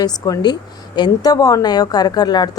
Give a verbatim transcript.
వేసుకోండి. ఎంత బాగున్నాయో కరకరలాడుతూ